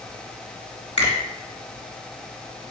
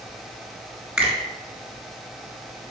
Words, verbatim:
(no speech)